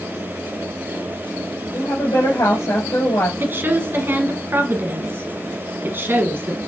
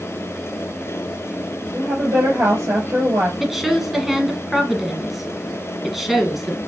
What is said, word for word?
You'll have a better house after a while. It shows the hand of providence. It shows that